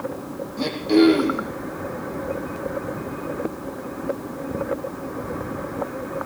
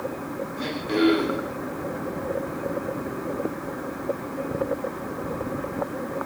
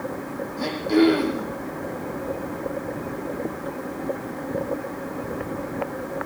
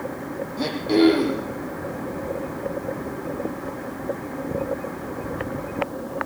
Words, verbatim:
(no speech)